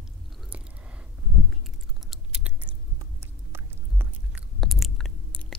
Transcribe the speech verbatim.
(no speech)